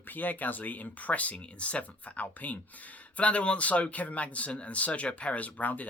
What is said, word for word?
Pierre Gasly impressing in seventh for Alpine. Fernando Alonso, Kevin Magnussen and Sergio Perez rounded out